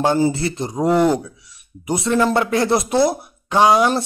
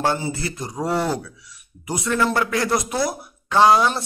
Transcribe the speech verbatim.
संबंधित रोग। दूसरे नंबर पे है दोस्तों कान